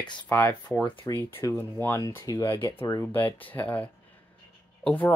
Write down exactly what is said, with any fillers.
six, five, four, three, two, and one to uh, get through, but uh, overall,